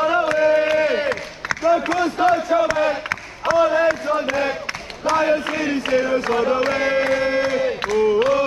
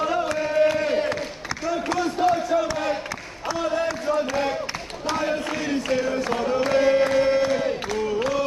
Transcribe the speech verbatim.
The coast touch back, all hands on deck. Lions City sailors all the way. Oh, oh.